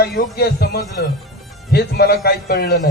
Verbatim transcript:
योग्य समजलं हेच मला काही कळलं नाही।